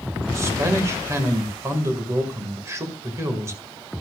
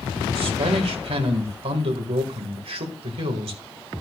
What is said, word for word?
Spanish cannon thundered welcome and shook the hills